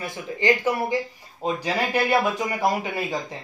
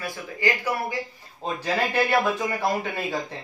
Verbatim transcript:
में से तो एट कम हो गए, और जेनेटेलिया बच्चों में काउंट नहीं करते हैं।